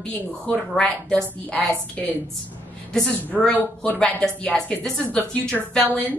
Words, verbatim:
being hood rat dusty ass kids. This is real hood rat dusty ass kids. This is the future felon